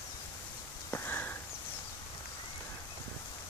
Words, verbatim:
(no speech)